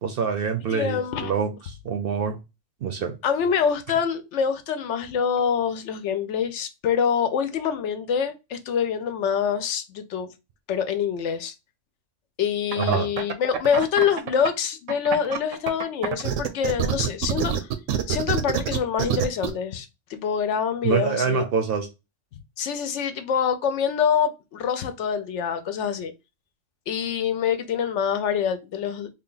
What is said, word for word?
O sea, gameplays, Que, vlogs, humor, no sé. A mí me gustan, me gustan más los, los gameplays, pero últimamente estuve viendo más YouTube, pero en inglés. Ah, Y me, me gustan los vlogs de, los de los estadounidenses porque, no sé, siento, siento en parte que son más interesantes. Tipo, graban bueno, videos hay más así. cosas. Sí, sí, sí, tipo comiendo rosa todo el día, cosas así. Y medio que tienen más variedad de los,